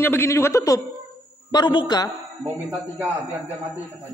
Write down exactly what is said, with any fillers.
Begini juga tutup, baru buka. Mau minta tiga biar dia mati katanya.